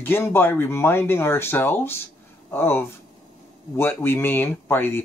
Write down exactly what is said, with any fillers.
Begin by reminding ourselves of what we mean by the